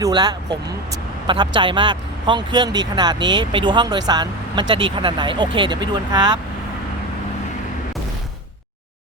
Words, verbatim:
ดูแลผมประทับใจมากห้องเครื่องดีขนาดนี้ไปดูห้องโดยสารมันจะดีขนาดไหนโอเคเดี๋ยวไปดูกันครับ